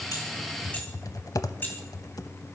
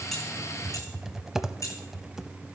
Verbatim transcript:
(no speech)